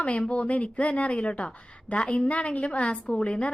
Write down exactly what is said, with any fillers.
സമയം പോകുന്നത് എനിക്ക് തന്നെ അറിയില്ല കേട്ടോ. ഇന്നാണെങ്കിലും സ്കൂളിൽ നിന്ന്